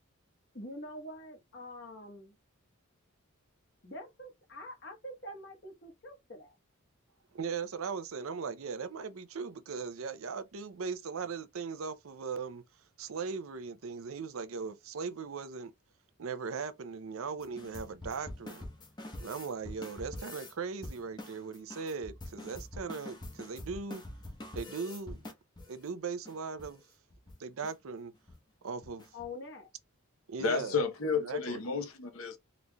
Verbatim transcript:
You know what? Um, there's some, I, I think there might be some truth to that. Yeah, that's what I was saying. I'm like, yeah, that might be true because y'all, y'all do base a lot of the things off of um, slavery and things. And he was like, yo, if slavery wasn't never happened, then y'all wouldn't even have a doctrine. And I'm like, yo, that's kind of crazy right there what he said, because that's kind of because they do, they do, they do base a lot of their doctrine off of on that. Yeah, that's to appeal exactly. to the emotionalism